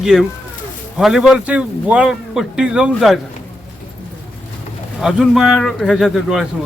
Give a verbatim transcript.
game व्हॉलीबॉलची ball पट्टी जाऊन जायचा अजून माझ्या ह्याच्यात डोळ्यासमोर